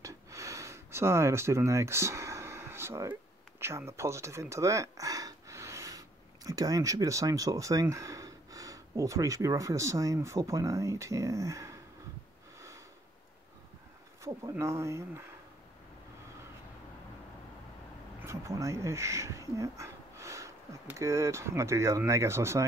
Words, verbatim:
So let's do the negs. So jam the positive into there. Again, should be the same sort of thing. All three should be roughly the same. four point eight, yeah. four point nine. four point eight-ish, yeah. Looking good. I'm going to do the other neg as I say.